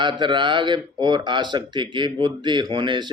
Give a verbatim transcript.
राग और आसक्ति की बुद्धि होने से